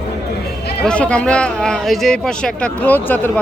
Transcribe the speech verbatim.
দর্শক আমরা এই যে এই পাশে একটা ক্রস জাতের